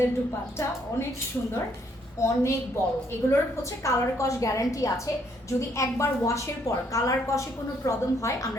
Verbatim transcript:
দুপাট্টা অনেক সুন্দর, অনেক বড়। এগুলোর হচ্ছে কালার কস গ্যারান্টি আছে, যদি একবার ওয়াশের পর কালার কসে কোনো প্রবলেম হয় আমরা